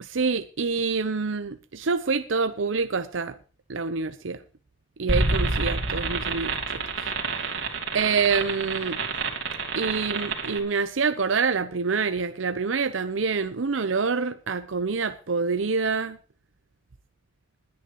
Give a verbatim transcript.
Sí, y mm, yo fui todo público hasta la universidad. Y ahí conocí a todos mis amigos chetos. Em, y, y me hacía acordar a la primaria, que la primaria también, un olor a comida podrida